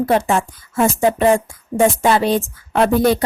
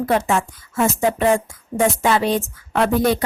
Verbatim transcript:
करतात. हस्तप्रत, दस्तावेज, अभिलेख